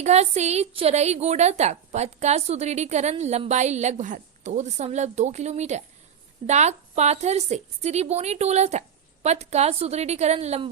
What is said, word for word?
Mega से चरईगोड़ा तक पथ का सुदृढ़ीकरण, लंबाई लगभग दो दशमलव दो किलोमीटर। डाक पाथर से सिरीबोनी टोला तक पथ का सुदृढ़ीकरण, लंबाई